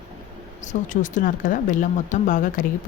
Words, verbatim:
So చూస్తున్నారు కదా బెల్లం మొత్తం బాగా కరిగిపోయింది.